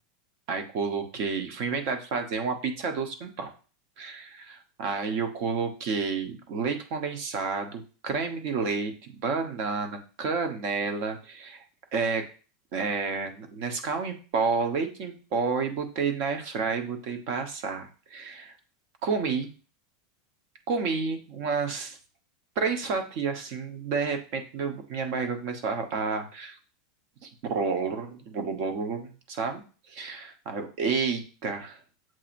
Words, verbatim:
Aí coloquei, fui inventar de fazer uma pizza doce com pão. Aí eu coloquei leite condensado, creme de leite, banana, canela, é, é, Nescau em pó, leite em pó e botei na airfryer e botei pra assar. Comi, comi umas três fatias assim, de repente meu- minha barriga começou a, a sabe? Aí eu, eita!